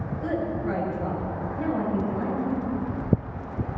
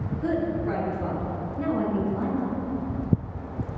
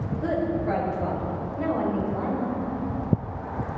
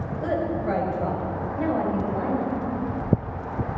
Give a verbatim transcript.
Good, cried Trot. Now I can climb up.